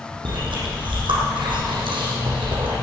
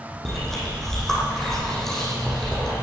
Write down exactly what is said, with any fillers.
(no speech)